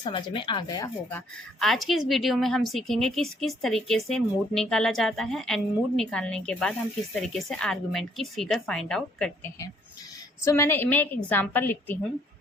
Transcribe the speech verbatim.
समझ में आ गया होगा। आज की इस वीडियो में हम सीखेंगे किस किस तरीके से मूड निकाला जाता है एंड मूड निकालने के बाद हम किस तरीके से आर्गुमेंट की फिगर फाइंड आउट करते हैं। सो so, मैंने मैं एक एग्जांपल लिखती हूँ